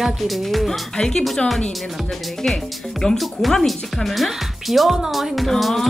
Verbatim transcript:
이야기를 발기부전이 있는 남자들에게 염소 고환을 이식하면은 비언어 행동이 아